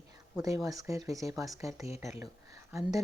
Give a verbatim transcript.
ఉదయ్ భాస్కర్, విజయ్ భాస్కర్ థియేటర్లు. అందరూ